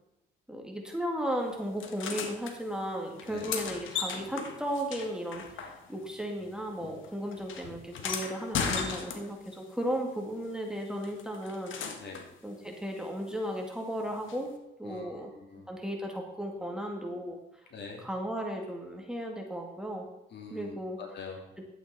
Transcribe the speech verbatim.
이게 투명한 정보 공유이긴 하지만 결국에는 이게 자기 사적인 이런 욕심이나 뭐 궁금증 때문에 이렇게 공유를 하면 안 된다고 생각해서 그런 부분에 대해서는 일단은 네. 좀 되 되게 좀 엄중하게 처벌을 하고 또 음. 데이터 접근 권한도 네. 강화를 좀 해야 될 것 같고요. 음 그리고 맞아요. 그